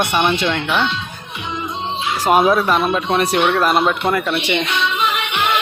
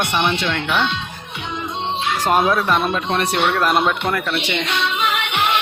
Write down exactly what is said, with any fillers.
స్నానం చేయం ఇంకా స్వామివారికి దానం పెట్టుకొని శివుడికి దానం పెట్టుకొని ఇక్కడ నుంచి